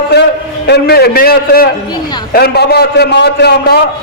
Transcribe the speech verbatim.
আছে, এর মেয়ে আছে, এর বাবা আছে, মা আছে, আমরা